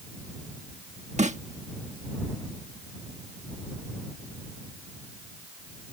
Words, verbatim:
(no speech)